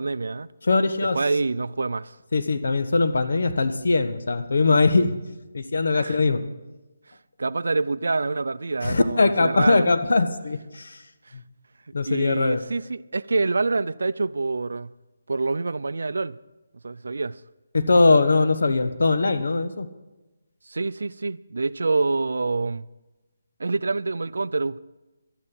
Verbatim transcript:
Pandemia, ¿eh? Yo, yo, Después ahí no jugué más. Sí, sí, también solo en pandemia hasta el cien. O sea, estuvimos ahí viciando casi lo mismo. Capaz te reputeaban alguna partida. ¿No? capaz, capaz, sí. No sería y, raro. Sí, sí. Es que el Valorant está hecho por, por la misma compañía de LOL. No sé si sabías. Es todo, no, no sabía. Es todo online, ¿no? Eso. Sí, sí, sí. De hecho, es literalmente como el Counter.